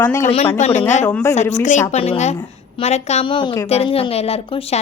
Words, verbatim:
குழந்தைங்களுக்கு பண்ணி கொடுங்க, ரொம்ப விரும்பி சாப்பிடுவாங்க. மறக்காம உங்களுக்கு தெரிஞ்சவங்க எல்லாருக்கும் ஷேர்